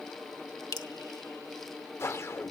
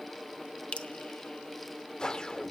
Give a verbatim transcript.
(no speech)